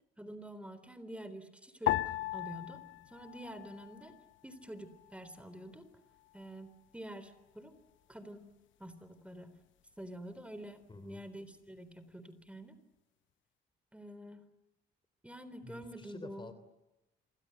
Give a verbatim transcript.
kadın doğum alırken diğer yüz kişi çocuk alıyordu. Sonra diğer dönemde biz çocuk dersi alıyorduk. Ee, diğer grup kadın hastalıkları stajı alıyordu. Öyle Hı hı. yer değiştirerek yapıyorduk yani. Ee, yani yüz görmedim kişi de bu. fazla.